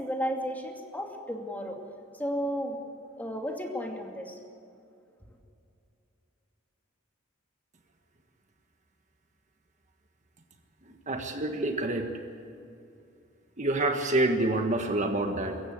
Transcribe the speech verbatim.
civilizations of tomorrow. So, uh, what's your point on this? Absolutely correct. You have said the wonderful about that.